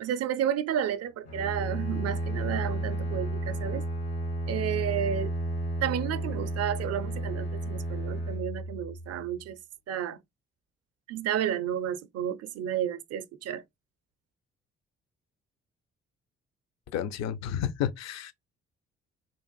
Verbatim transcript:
O sea, se me hacía bonita la letra porque era más que nada un tanto poética, ¿sabes? Eh, también una que me gustaba, si hablamos de cantantes en español, también una que me gustaba mucho es esta, esta Belanova, supongo que sí la llegaste a escuchar. Canción.